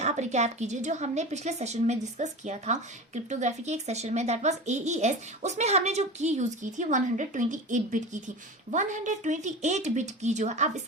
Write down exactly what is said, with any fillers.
आप रिकैप कीजिए जो हमने पिछले सेशन में डिस्कस किया था क्रिप्टोग्राफी के एक सेशन में, that was a E S. उसमें हमने जो की यूज की थी one hundred twenty eight bit की थी। One hundred twenty eight bit की जो है, अब